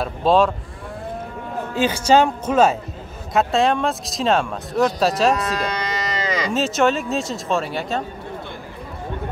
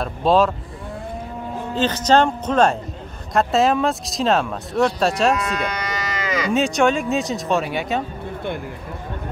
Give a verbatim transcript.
bor. Ixcham qulay. Katta ham emas, kichkina ham emas. O'rtacha sigir. Necha oylik, nechinchi qoringa akam? to'rt oylik.